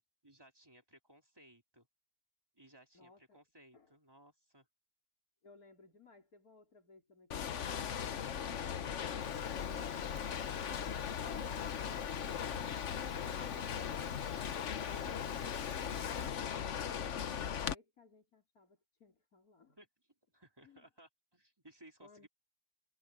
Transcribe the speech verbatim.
Já tinha preconceito. E já tinha Nossa, preconceito. Nossa. eu lembro demais. Teve uma outra vez também que que a gente achava que tinha que falar. E vocês conseguiram